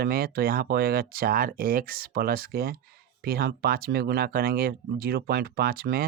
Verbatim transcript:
में, तो यहाँ पर होएगा चार एक्स प्लस के, फिर हम पाँच में गुना करेंगे जीरो पॉइंट पाँच में